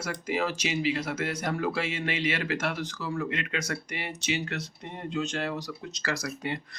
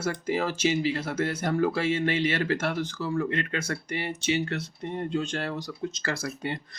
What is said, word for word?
सकते हैं और चेंज भी कर सकते हैं। जैसे हम लोग का ये नई लेयर पे था तो इसको हम लोग एडिट कर सकते हैं, चेंज कर सकते हैं, जो चाहे वो सब कुछ कर सकते हैं।